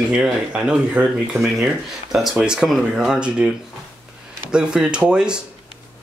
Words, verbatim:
Here, I, I know he heard me come in here. That's why he's coming over here, aren't you, dude? Looking for your toys?